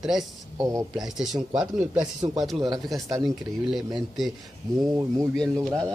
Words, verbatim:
tres o PlayStation cuatro. En el PlayStation cuatro las gráficas están increíblemente muy muy bien logradas.